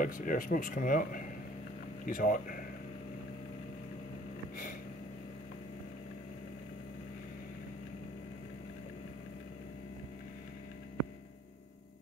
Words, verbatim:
Exit, yeah, smoke's coming out. He's hot.